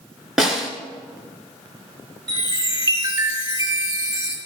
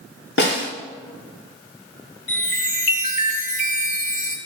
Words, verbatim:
(no speech)